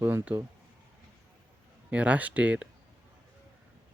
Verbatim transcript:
পর্যন্ত রাষ্ট্রের